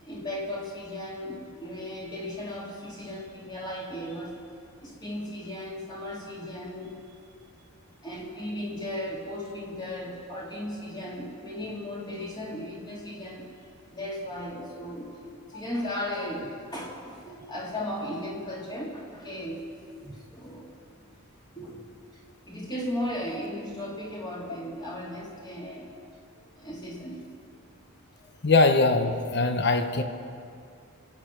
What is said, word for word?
impact of season, में division of season India like years, spring season, summer season, and pre-winter, post-winter, autumn season. Many more tradition with the season. That's why so seasons are uh, some of Indian culture. Okay, so we discuss more uh, in this topic about uh, our next uh, session. Yeah, yeah, and I think